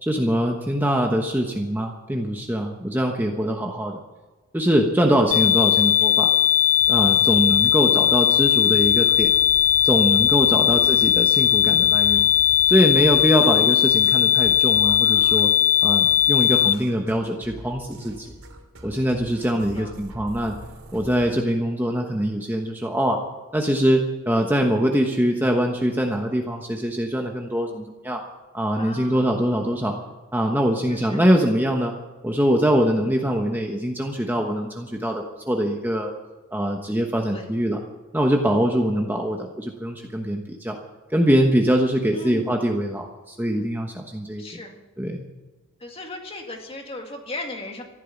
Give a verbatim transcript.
是什么天大的事情吗？并不是啊，我这样可以活得好好的。就是赚多少钱有多少钱的活法，啊、呃，总能够找到知足的一个点，总能够找到自己的幸福感的来源。所以没有必要把一个事情看得太重啊，或者说啊、呃，用一个恒定的标准去框死自己。我现在就是这样的一个情况。那我在这边工作，那可能有些人就说，哦，那其实呃，在某个地区，在湾区，在哪个地方，谁谁谁赚的更多，怎么怎么样啊、呃，年薪多少多少多少啊？那我心里想，那又怎么样呢？我说我在我的能力范围内已经争取到我能争取到的不错的一个呃职业发展机遇了，那我就把握住我能把握的，我就不用去跟别人比较，跟别人比较就是给自己画地为牢，所以一定要小心这一点，是。对。对，所以说这个其实就是说别人的人生